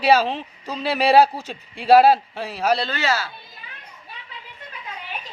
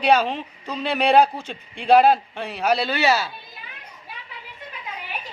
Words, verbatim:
गया हूँ, तुमने मेरा कुछ बिगाड़ा नहीं। हालेलुया।